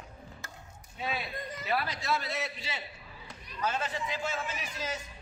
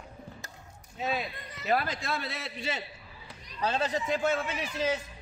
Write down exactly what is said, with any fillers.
Evet. Devam et, devam et. Evet, güzel. Arkadaşlar tempo yapabilirsiniz.